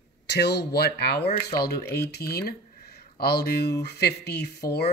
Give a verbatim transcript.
till what hour? So I'll do eighteen. I'll do fifty-four.